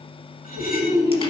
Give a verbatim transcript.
(no speech)